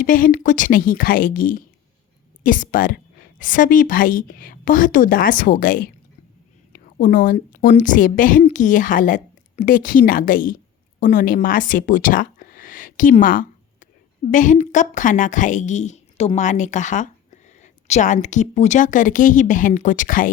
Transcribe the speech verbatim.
बहन कुछ नहीं खाएगी। इस पर सभी भाई बहुत उदास हो गए। उन्होंने उनसे बहन की ये हालत देखी ना गई। उन्होंने माँ से पूछा कि माँ, बहन कब खाना खाएगी? तो माँ ने कहा, चाँद की पूजा करके ही बहन कुछ खाएगी।